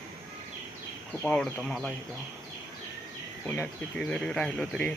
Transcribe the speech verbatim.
खूप आवडतं मला इथं. पुण्यात किती जरी राहिलो तरी